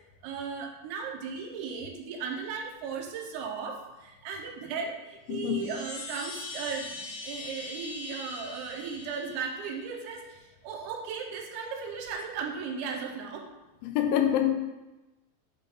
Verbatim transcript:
Uh, now delineate the underlying forces of, and then he uh, comes, uh, he, uh, uh, he turns back to Hindi and says, oh, okay, this kind of English hasn't come to India as of now.